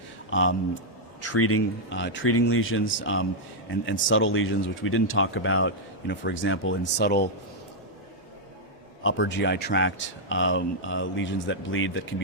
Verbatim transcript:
Um, treating uh, treating lesions um, and, and subtle lesions, which we didn't talk about. You know, for example, in subtle upper G I tract um, uh, lesions that bleed that can be